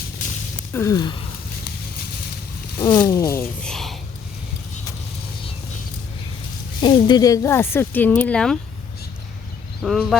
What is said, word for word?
এই দূরে গাছ উঠিয়ে নিলাম।